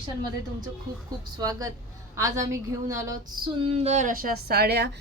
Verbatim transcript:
मध्ये तुमचं खूप खूप स्वागत। आज आम्ही घेऊन आलो सुंदर अशा साड्या